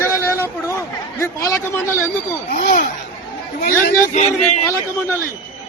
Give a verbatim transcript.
లేనప్పుడు మీ పాలక మండలి ఎందుకు ఏం చేస్తున్నారు? మీ పాలక మండలి